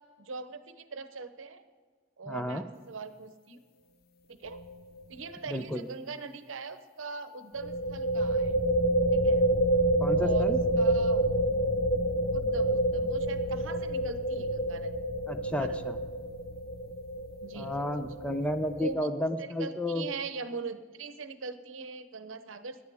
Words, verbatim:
Geography की तरफ चलते हैं और मैं हाँ आपसे सवाल पूछती हूँ। ठीक है, तो ये बताइए जो बिल्कुल। गंगा नदी का है उसका उद्गम स्थल कहाँ है। ठीक है, कौन सा और स्थल? उसका उद्गम उद्गम वो शायद कहाँ से निकलती है गंगा नदी अच्छा भारत अच्छा। में। जी जी आ, जी जी। गंगा नदी का गोमुख उद्गम से स्थल तो निकलती है, यमुनोत्री से निकलती है, गंगा सागर से